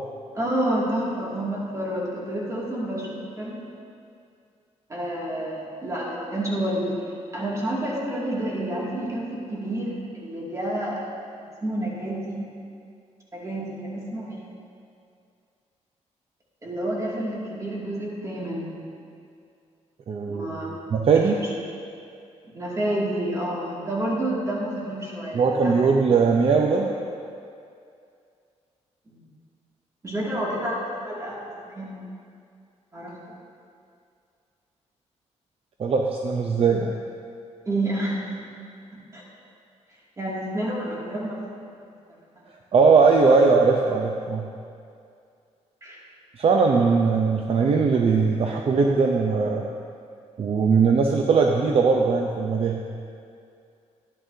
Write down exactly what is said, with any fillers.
آه تحفة محمد ثروت، كنت لسه أصلًا باشوف آآ لأ ما كانش هو ال أنا مش عارفة اسم الراجل ده إيه، عارف اللي كان في الكبير اللي جه اسمه نجاتي مش نجاتي كان اسمه إيه؟ اللي هو جه في الكبير الجزء التامن. آآ ما نفادي؟ مش نفادي آه، ده برضه دمه خفيف اللي شوية، هو كان بيقول باحبه. مياو ده؟ مش فاكرة هو كده على طول والّا قفل أسنانه، عرفته. قلّع في أسنانه إزاي يعني؟ يعني أسنانه من قدّام مفتوحة، استنى أنا آه أيوه، أيوه عرفته، عرفته آه. فعلًا من من الفنانين اللي بيضحّكوا جدًا و ومن الناس اللي طلعت جديدة برضه يعني في المجال.